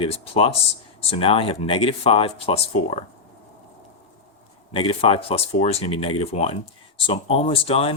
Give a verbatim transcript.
is plus, so now I have negative five plus four. Negative five plus four is going to be negative one. So I'm almost done.